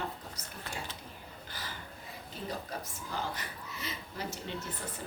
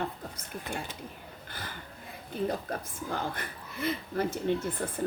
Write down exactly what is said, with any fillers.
Of కప్స్కి clarity king of cups wow మంచి energies వస్తున్నాయి.